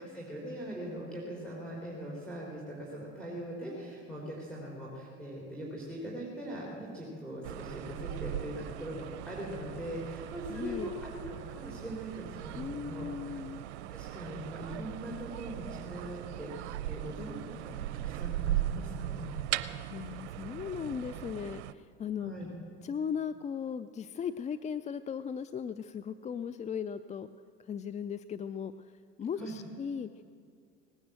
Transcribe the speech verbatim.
ませんけどね、やはりあのお客様へのサービスとかその対応で、まあ、お客様も、えーと、よくしていただいたら、ね、チップを少し稼ぎたいというようなところもあるので、まあ、それもあるのかもしれないですけれども、確かに、まあ、いろんなところに違いがあって、えー、驚くこともたくさんありますね。そうなんですね。あの、はい。貴重なこう実際体験されたお話なのですごく面白いなと感じるんですけども、もはい。し